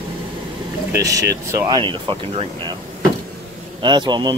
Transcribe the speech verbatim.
this shit, so I need a fucking drink now. That's what I'm gonna